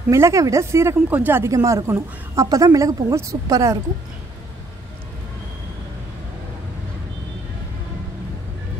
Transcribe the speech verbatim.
மிளகை விட சீரகம் கொஞ்சம் அதிகமாக இருக்கணும். அப்போ தான் மிளகு பொங்கல் சூப்பராக இருக்கும்.